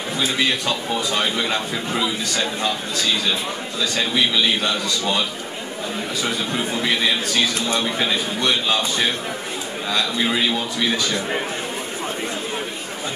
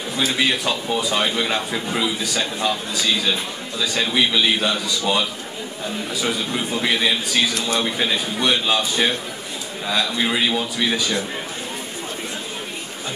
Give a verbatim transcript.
If we're going to be a top four side, we're going to have to improve the second half of the season. As I said, we believe that as a squad, and I suppose the proof will be at the end of the season where we finish. We weren't last year, uh, and we really want to be this year.